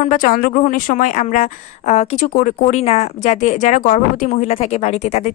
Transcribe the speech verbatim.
বা চন্দ্রগ্রহণের সময় আমরা কিছু করি না, যাদের যারা গর্ভবতী মহিলা থাকে বাড়িতে তাদের